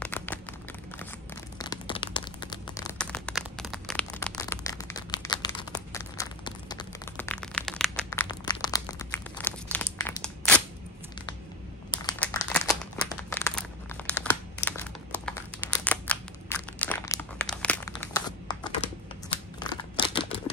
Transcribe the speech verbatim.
(no speech)